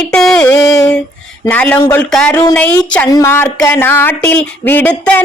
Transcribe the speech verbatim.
நலங்கொள் கருணை சன்மார்க்க நாட்டில் விடுத்த